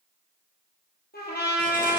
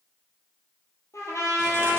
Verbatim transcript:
(no speech)